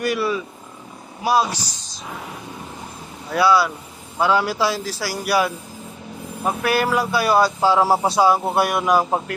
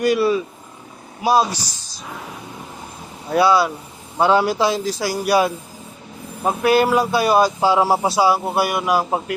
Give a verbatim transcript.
Will mugs. Ayan, marami tayong design dyan. Mag-P M lang kayo at para mapasahan ko kayo ng pag